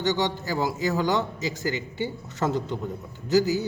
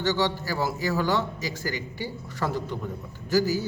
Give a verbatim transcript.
উপযোগত এবং এ হলো এক্স এর একটি সংযুক্ত উপযোগত। যদি